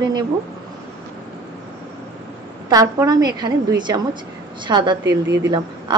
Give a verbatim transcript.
নেব। তারপর আমি এখানে দুই চামচ সাদা তেল দিয়ে দিলাম।